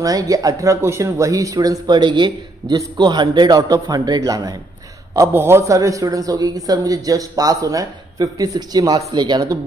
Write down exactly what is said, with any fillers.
ये अठारह क्वेश्चन वही स्टूडेंट्स पढ़ेंगे जिसको हंड्रेड आउट ऑफ हंड्रेड लाना है। अब बहुत सारे स्टूडेंट्स हो गए कि सर मुझे जस्ट पास होना है, फिफ्टी सिक्सटी मार्क्स लेके आना है, तो